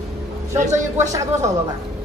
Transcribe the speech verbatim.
像这一锅下多少，老板？